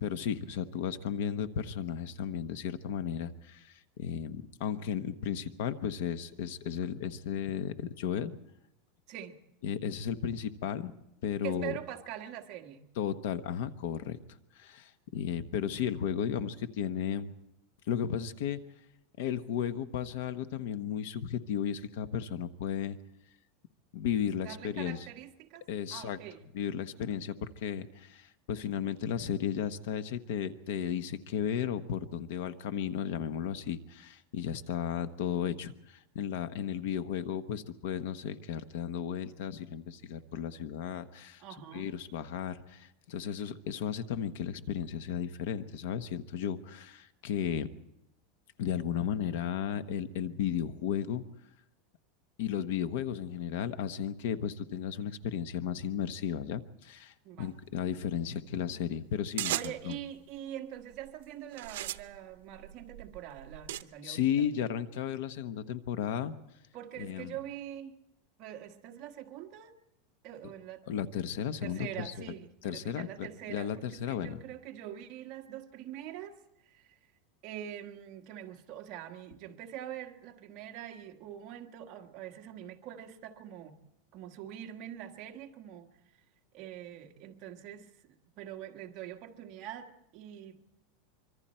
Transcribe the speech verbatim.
Pero sí, o sea, tú vas cambiando de personajes también de cierta manera. eh, Aunque el principal, pues es, es, es el, este el Joel, Sí. eh, ese es el principal, Que es Pedro pero Pascal en la serie. total, ajá, correcto. Eh, pero sí, el juego, digamos que tiene. Lo que pasa es que el juego pasa algo también muy subjetivo y es que cada persona puede vivir la ¿Darle experiencia. características? Ah, ok. Exacto, vivir la experiencia porque pues finalmente la serie ya está hecha y te, te dice qué ver o por dónde va el camino, llamémoslo así, y ya está todo hecho. En la, en el videojuego, pues tú puedes, no sé, quedarte dando vueltas, ir a investigar por la ciudad, subir, Ajá. bajar. Entonces eso, eso hace también que la experiencia sea diferente, ¿sabes? Siento yo que de alguna manera el, el videojuego y los videojuegos en general hacen que pues tú tengas una experiencia más inmersiva, ¿ya? En- Va. a diferencia que la serie. Pero sí, me Oye, encantó. y, y entonces ya estás viendo la, la más reciente temporada, la que salió Sí, ahorita. ya arranqué a ver la segunda temporada. Porque es que yo em, vi, eh, ¿esta es la segunda? Eh, ¿O es la la tercera, segunda o tercera? tercera. Sí, creo que ya es Tercera, la la- ya tercera, la porque es tercera, que yo bueno. creo que yo vi las dos primeras, em, que me gustó, o sea, a mí, yo empecé a ver la primera y hubo un momento, a, a veces a mí me cuesta como, como subirme en la serie, como, eh, entonces, pero bueno, les doy oportunidad y